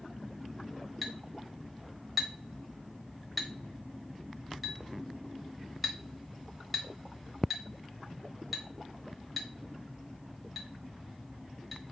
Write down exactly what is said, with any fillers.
(no speech)